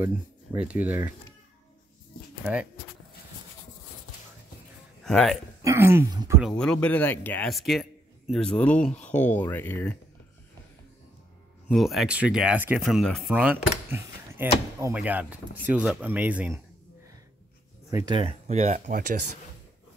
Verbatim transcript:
right through there. All right. All right. Put a little bit of that gasket. There's a little hole right here. A little extra gasket from the front. And oh my God, seals up amazing. Right there. Look at that. Watch this.